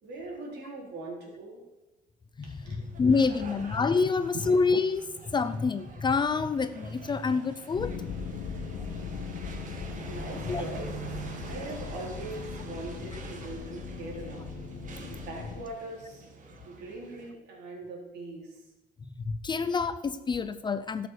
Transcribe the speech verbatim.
Maybe Manali or Missouri, something calm with nature and good food. Nice choice. I have always wanted to go to Kerala. Backwaters, greenery, and the peace. Kerala is beautiful and the